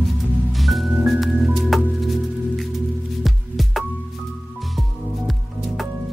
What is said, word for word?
(no speech)